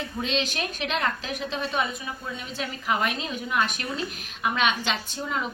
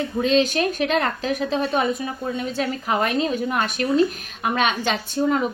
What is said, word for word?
ঘুরে এসে সেটা ডাক্তারের সাথে হয়তো আলোচনা করে নেবে যে আমি খাওয়াইনি, ওই জন্য আসেও নি, আমরা যাচ্ছিও না